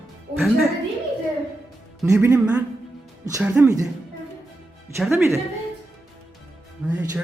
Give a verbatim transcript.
O ben içeride de... değil miydi? Ne bileyim ben. İçeride miydi? Evet. İçeride miydi? Evet. Ne içeride?